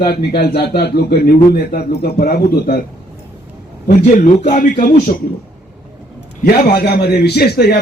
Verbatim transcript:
निकाल जातात, लोक निवडून येतात, लोक पराभूत होतात, पण जे लोक आम्ही कमवू शकलो या भागामध्ये, विशेषतः या